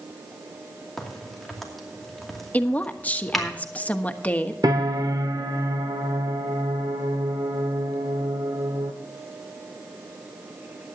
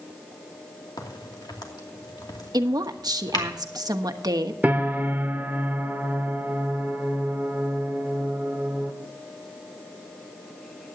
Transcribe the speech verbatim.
In what? She asked, somewhat dazed.